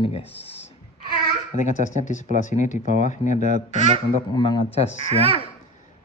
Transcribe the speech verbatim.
Ini guys, nanti ngecasnya di sebelah sini di bawah ini ada tembok untuk mengecas ya.